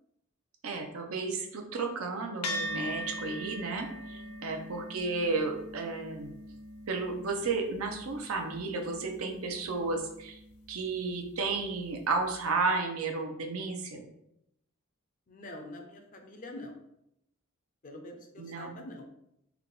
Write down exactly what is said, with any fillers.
É, talvez fu trocando o médico aí, né, eh, porque, eh, pelo você na sua família, você tem pessoas que têm Alzheimer ou demência? Não, na minha família não. Pelo menos que eu Não? saiba, não.